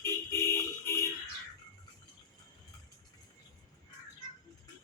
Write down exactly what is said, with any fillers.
(no speech)